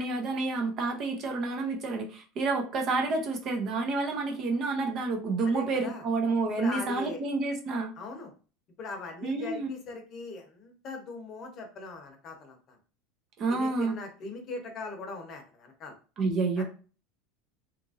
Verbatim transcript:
అదనయ్య తాతయ్య ఇచ్చారు, నానమ్మ ఇచ్చారని. తీరా ఒక్కసారిగా చూస్తే దానివల్ల మనకి ఎన్నో అనర్థాలు. దుమ్ము అదే కదా! పేరుకుపోవడము, ఇప్పుడు ఎన్ని అది సార్లు క్లీన్ చేసినా. అవును. ఇప్పుడు అవన్నీ హ్మ్. జరిపేసరికి ఎంత దుమ్మో చెప్పలేం ఆ వెనకాతలంతాను. ఆ! చిన్న చిన్న క్రిమి కీటకాలు గూడా ఉన్నాయి అక్కడ వెనకాల. ఆ! అయ్యయ్యో!